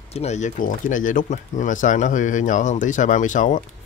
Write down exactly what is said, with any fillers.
Chiếc này dây cuộn, chiếc này dây đúc nè, nhưng mà size nó hơi hơi nhỏ hơn tí, size ba mươi sáu á.